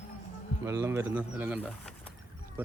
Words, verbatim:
വെള്ളം വരുന്ന സ്ഥലം കണ്ട